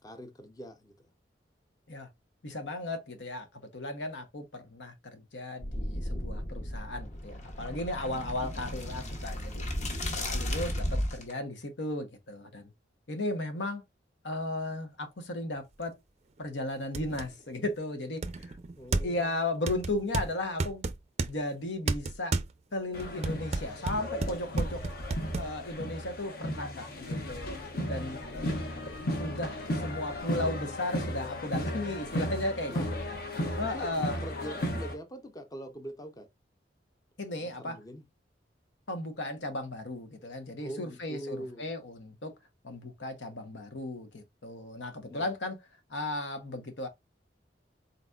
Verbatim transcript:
karir kerja gitu. Ya, bisa banget gitu ya. Kebetulan kan aku pernah kerja di sebuah perusahaan gitu ya. Apalagi ini awal-awal karir aku kan. Jadi dulu dapat kerjaan di situ gitu. Dan ini memang uh, aku sering dapat perjalanan dinas gitu. Jadi ya beruntungnya adalah aku jadi bisa keliling Indonesia sampai pojok-pojok uh, Indonesia tuh pernah kan gitu. Dan udah semua pulau besar sudah aku datangi, istilahnya kayak gitu ya. Uh, Jadi apa tuh Kak kalau aku boleh tahu Kak? Ini apa? Mungkin? Pembukaan cabang baru gitu kan. Jadi oh, survei-survei gitu. Untuk membuka cabang baru gitu. Nah kebetulan kan uh, begitu